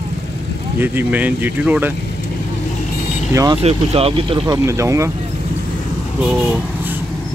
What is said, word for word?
ये जी main GT road है। यहाँ से खुशाब की तरफ अब मैं जाऊँगा तो